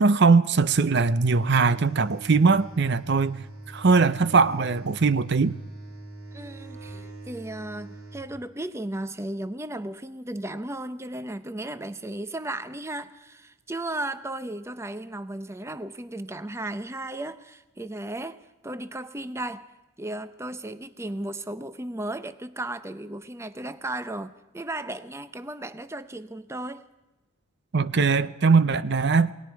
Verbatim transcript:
nó không thật sự là nhiều hài trong cả bộ phim á, nên là tôi hơi là thất vọng về bộ phim một tí. Ừm, thì ờ, theo tôi được biết thì nó sẽ giống như là bộ phim tình cảm hơn, cho nên là tôi nghĩ là bạn sẽ xem lại đi ha. Chứ ờ, tôi thì tôi thấy nó vẫn sẽ là bộ phim tình cảm hài hay á, vì thế tôi đi coi phim đây. Thì ờ, tôi sẽ đi tìm một số bộ phim mới để tôi coi, tại vì bộ phim này tôi đã coi rồi. Bye bye bạn nha, cảm ơn bạn đã trò chuyện cùng tôi. Ok, cảm ơn bạn đã